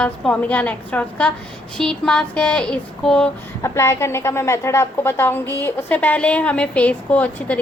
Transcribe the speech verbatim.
पॉमीग्रेन extras का sheet mask है, इसको अप्लाई करने का मैं मेथड आपको बताऊंगी। उससे पहले हमें फेस को अच्छी तरीके